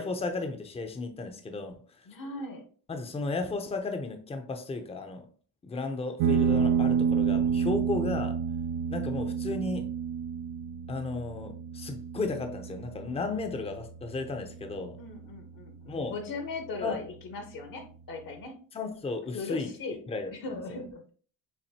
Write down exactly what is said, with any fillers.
エアフォースアカデミーと試合しに行ったんですけど、はい、まずそのエアフォースアカデミーのキャンパスというか、あのグラウンド、フィールドのあるところが、もう標高が、なんかもう普通に、あの、すっごい高かったんですよ。なんか何メートルか忘れたんですけど、うんうんうん、もうごじゅうメートルは行きますよね、大体ね。酸素薄いぐらいだったんですよ。